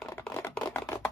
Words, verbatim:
(no speech)